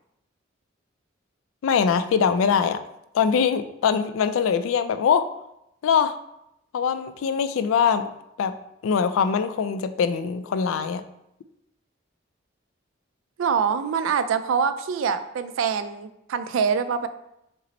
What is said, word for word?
ไม่นะพี่เดาไม่ได้อะตอนพี่ตอนมันเฉลยพี่ยังแบบโอ้เหรอเพราะว่าพี่ไม่คิดว่าแบบหน่วยความมั่นคงจะเป็นคนร้ายอะหรอมันอาจจะเพราะว่าพี่อ่ะเป็นแฟนพันธุ์แท้ด้วยป่ะแบบ